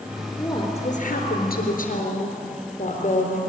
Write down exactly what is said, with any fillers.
What has happened to the child? thought Bob.